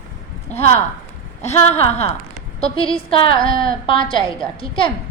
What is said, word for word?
हाँ हाँ हाँ हाँ तो फिर इसका पाँच आएगा, ठीक है।